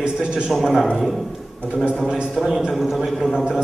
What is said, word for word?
Jesteście showmanami, natomiast na waszej stronie internetowej program teraz